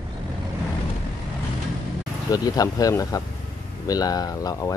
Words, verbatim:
ตัวที่ทำเพิ่มนะครับเวลาเราเอาไว้